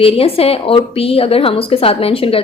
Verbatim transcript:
variance है, और P अगर हम उसके साथ मेंशन करते